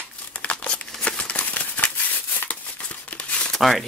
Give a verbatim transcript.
Alright,